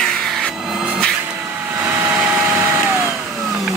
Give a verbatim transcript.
(no speech)